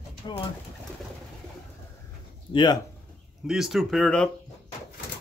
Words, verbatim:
Go on. Yeah, these two paired up.